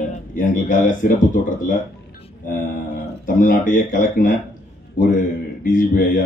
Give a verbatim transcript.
எங்களுக்காக சிறப்பு தோற்றத்தில் தமிழ்நாட்டையே கலக்கின ஒரு டிஜிபி ஐயா